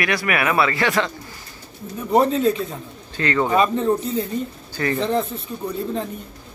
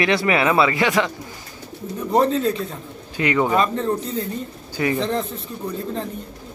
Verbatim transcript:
Experience में है ना, मर गया था। बहुत नहीं लेके जाना, ठीक हो गया। आपने रोटी लेनी है, ठीक है, जरा से उसकी गोली बनानी है।